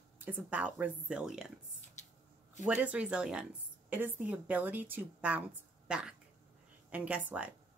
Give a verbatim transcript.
is about resilience. What is resilience? It is the ability to bounce back. And guess what?